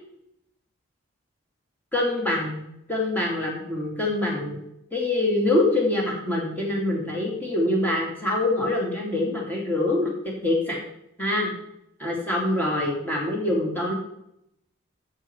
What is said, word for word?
cân bằng, cân bằng là cân bằng cái nước trên da mặt mình, cho nên mình phải, ví dụ như bà sau mỗi lần trang điểm bà phải rửa mặt cho thiệt sạch ha, à, xong rồi bà mới dùng ton